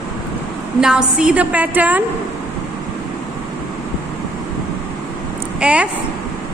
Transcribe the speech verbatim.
Now see the pattern. F